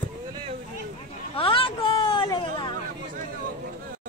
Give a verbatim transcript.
हाँ गोल